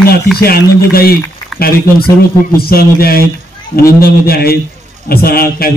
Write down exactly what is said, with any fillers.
अतिशय आनंददायी कार्यक्रम, सर्व खूप उत्साहामध्ये आहेत, आनंदामध्ये आहेत असा हा कार्यक्रम